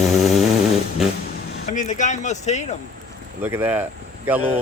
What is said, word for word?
I mean, the guy must hate him. Look at that. Got a little